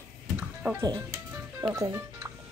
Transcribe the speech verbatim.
Okay. Okay.